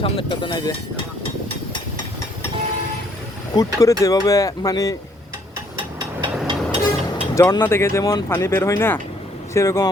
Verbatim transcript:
সামনেরটা নাই যে হুট করে যেভাবে মানে ঝর্ণা থেকে যেমন পানি বের হয় না সেরকম